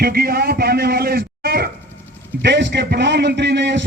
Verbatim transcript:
क्योंकि आप आने वाले इस बार देश के प्रधानमंत्री ने